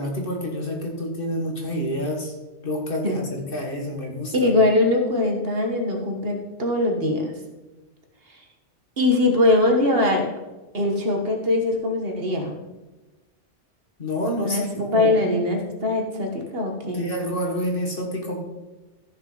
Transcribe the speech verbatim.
Katy, porque yo sé que tú tienes muchas ideas locas acerca de eso, me gusta. Igual uno en cuarenta años no cumple todos los días. Y si podemos llevar el show que tú dices, ¿cómo sería? No, no sé, ¿Unas como bailarinas estas exóticas o qué? sí, algo, algo bien exótico.